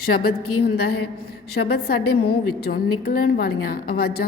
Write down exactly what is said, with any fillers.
ਸ਼ਬਦ ਕੀ ਹੁੰਦਾ ਹੈ? ਸ਼ਬਦ ਸਾਡੇ ਮੂੰਹ ਵਿੱਚੋਂ ਨਿਕਲਣ ਵਾਲੀਆਂ ਆਵਾਜ਼ਾਂ